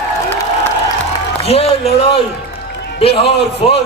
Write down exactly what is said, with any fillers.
ये लड़ाई बिहार फौज